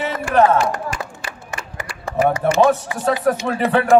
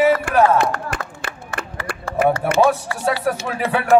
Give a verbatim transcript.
The most successful defender of